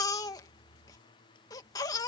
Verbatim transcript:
(no speech)